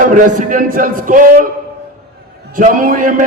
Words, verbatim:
residential school, Jammu M